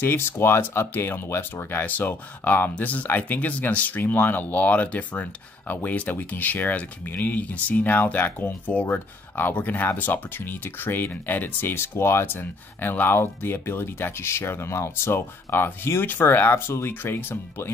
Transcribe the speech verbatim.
Save Squads update on the web store, guys. So um, this is, I think this is going to streamline a lot of different uh, ways that we can share as a community. You can see now that going forward, uh, we're going to have this opportunity to create and edit Save Squads and, and allow the ability to actually share them out. So uh, huge for absolutely creating some, you